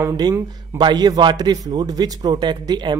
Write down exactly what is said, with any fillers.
surrounding by a watery fluid which protect the